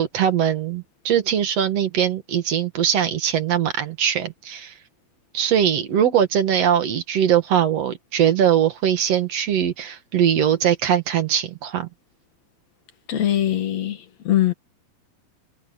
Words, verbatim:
他们就是听说那边已经不像以前那么安全，所以如果真的要移居的话，我觉得我会先去旅游，再看看情况。对，嗯。